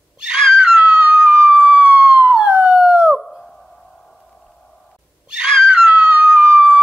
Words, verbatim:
(no speech)